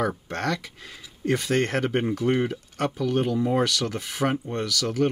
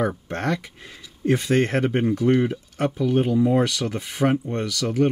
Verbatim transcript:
back if they had been glued up a little more so the front was a little